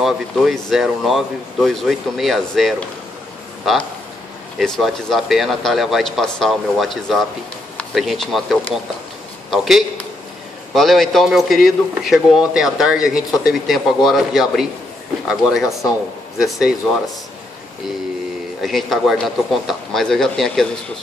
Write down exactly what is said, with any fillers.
nove dois zero nove dois oito seis zero, tá? Esse WhatsApp aí a Natália vai te passar o meu WhatsApp pra gente manter o contato, tá ok? Valeu então, meu querido. Chegou ontem à tarde, a gente só teve tempo agora de abrir. Agora já são dezesseis horas e a gente tá aguardando teu contato, mas eu já tenho aqui as instruções.